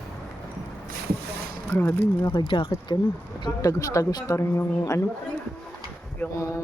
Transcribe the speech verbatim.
Grabe, naka-jacket ka na. Tagos-tagos pa rin yung ano, yung